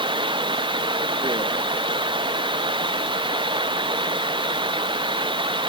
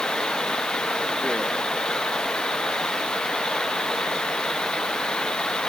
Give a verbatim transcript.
(no speech)